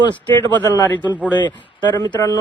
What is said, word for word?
State बदलणार इथून पुढे. तर मित्रांनो